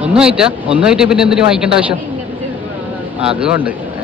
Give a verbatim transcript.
ഒന്നും ആയിട്ടാ ഒന്നും ആയിട്ട് പിന്നെ എന്തിനു വാങ്ങിക്കേണ്ട ആവശ്യം അതുകൊണ്ട്